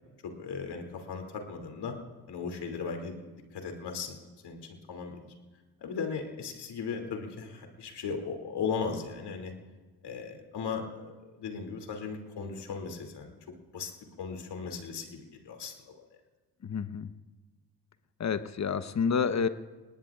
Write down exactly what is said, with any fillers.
Çok, eee, hani, kafana takmadığında, hani, o şeylere belki dikkat etmezsin. Senin için tamam gelir. Ya, bir de, hani, eskisi gibi tabii ki hiçbir şey o olamaz yani, hani, eee, ama dediğim gibi sadece bir kondisyon meselesi, hani, çok basit bir kondisyon meselesi gibi geliyor aslında bana yani. Hı hı. Evet, ya, aslında, eee